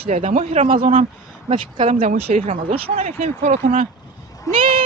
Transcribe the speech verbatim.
در دمای رمضان هم من فکر کردم دمای شریف رمضان شما نمیکنم کاراتونه نه